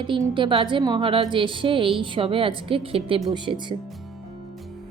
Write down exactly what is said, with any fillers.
তিনটে বাজে মহারাজ এসে এই সবে আজকে খেতে বসেছে।